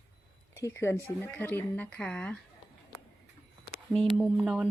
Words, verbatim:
ที่เขื่อนศรีนครินทร์นะคะมีมุมนอน